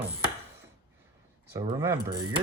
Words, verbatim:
So remember, you're